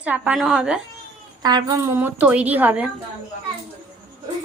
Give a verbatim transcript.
চাপানো হবে, তারপর মোমো তৈরি হবে।